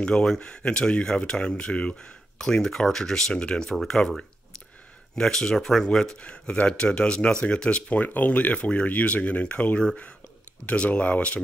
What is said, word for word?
going until you have a time to clean the cartridge or send it in for recovery. Next is our print width. That uh, does nothing at this point. Only if we are using an encoder does it allow us to